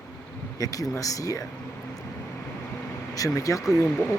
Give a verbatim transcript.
які в нас є. Чи ми дякуємо Богу